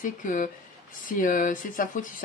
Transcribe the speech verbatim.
c'est que c'est euh, de sa faute si